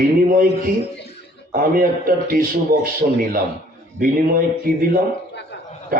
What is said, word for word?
বিনিময় কি? আমি একটা টিস্যু বক্স নিলাম, বিনিময়ে কি দিলাম?